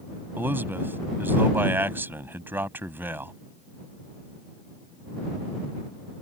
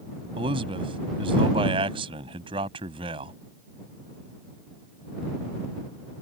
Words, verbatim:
Elizabeth, as though by accident, had dropped her veil.